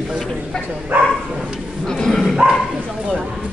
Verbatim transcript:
이런 걸